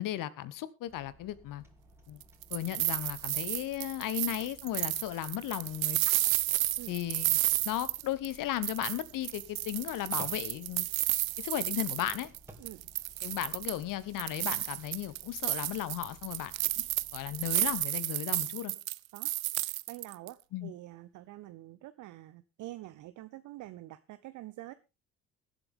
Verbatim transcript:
vấn đề là cảm xúc với cả là cái việc mà, ừm, thừa nhận rằng là cảm thấy áy náy, xong rồi là sợ làm mất lòng người khác Ừm. thì nó đôi khi sẽ làm cho bạn mất đi cái cái tính, gọi là, bảo vệ, ừm, cái sức khỏe tinh thần của bạn ấy. Ừm. Thì bạn có, kiểu như là, khi nào đấy bạn cảm thấy, nhiều, cũng sợ làm mất lòng họ, xong rồi bạn, gọi là, nới lỏng cái ranh giới ra một chút không? Có. Ban đầu á, thì, Ừm. à, thật ra mình rất là e ngại trong cái vấn đề mình đặt ra cái ranh giới.